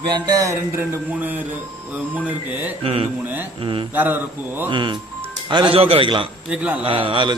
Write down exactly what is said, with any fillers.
என்கிட்ட ரெண்டு ரெண்டு மூணு மூணு இருக்கு மூணு வேற வேற பூ அதுல ஜோக்கர் வைக்கலாம் வைக்கலாம்